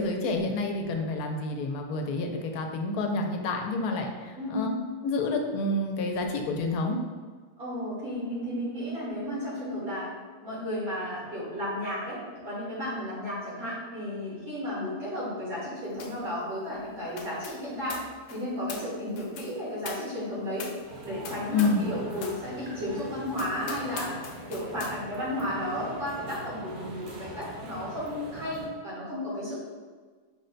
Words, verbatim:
Giới trẻ hiện nay thì cần phải làm gì để mà vừa thể hiện được cái cá tính của âm nhạc hiện đại nhưng mà lại, ờ, Ừm. giữ được, ừm, cái giá trị của truyền thống? Ồ, thì mình thì mình nghĩ là nếu mà trong trường hợp là mọi người mà, kiểu, làm nhạc ấy, có những cái bạn mà làm nhạc chẳng hạn, thì khi mà muốn kết hợp một cái giá trị truyền thống nào đó với cả những cái giá trị hiện đại, thì nên có cái sự tìm hiểu kỹ về cái giá trị truyền thống đấy, để tránh là, kiểu, Ừm. ừ, sẽ bị chiều chuộng văn hóa hay là, kiểu, phản ánh cái văn hóa đó qua cái tác phẩm của mình một cái cách nó không hay và nó không có cái sự